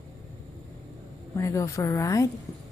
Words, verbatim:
Want to go for a ride?